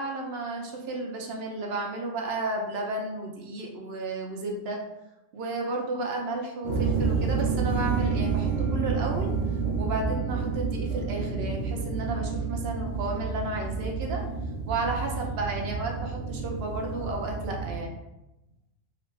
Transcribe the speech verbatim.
لمّا شوفي البشاميل اللي باعمله بقى بلبن ودقيق و وزبدة، وبرضه بقى ملح وفلفل وكده، بس أنا باعمل يعني باحط كله الأول، وبعدين أحط الدقيق في الآخر، يعني بحيث إن أنا باشوف مثلًا القوام اللي أنا عايزاه كده، وعلى حسب بقى يعني أوقات باحط شوربة برضه، أوقات لأ يعني.